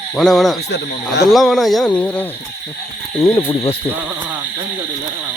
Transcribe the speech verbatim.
வேணாம் வேணாம் அதெல்லாம் வேணாம். ஏன் நீ வேற மீன் பிடி ஃபஸ்ட்டு.